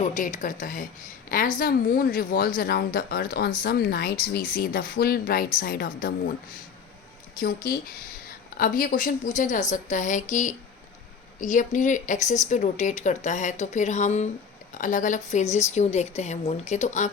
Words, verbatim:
rotate करता है. As the moon revolves around the earth, on some nights we see the full bright side of the moon. क्योंकि अब ये question पूछा जा सकता है कि ये अपनी एक्सिस पे रोटेट करता है तो फिर हम अलग अलग फेजेस क्यों देखते हैं मून के. तो आप